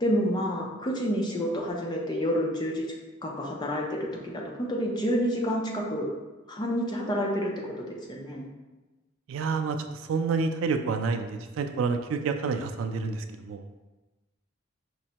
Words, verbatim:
でも、まあ、くじに仕事始めて夜じゅうじ近く働いてる時だと、ほんとにじゅうにじかん近く、半日働いてるってことですよね。いや、まあ、ちょっとそんなに体力はないので、実際のところ、あの、休憩はかなり挟んでるんですけども。